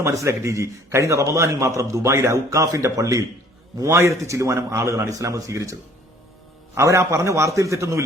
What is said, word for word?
മനസ്സിലാക്കി T G കഴിഞ്ഞ റമദാനിൽ മാത്രം ദുബായിലെ ഔക്കാഫിന്റെ പള്ളിയിൽ മൂവായിരത്തി ചില്ലുവാനം ആളുകളാണ് ഇസ്ലാം സ്വീകരിച്ചത്. അവരാ പറഞ്ഞ വാർത്തയിൽ തെറ്റൊന്നുമില്ല.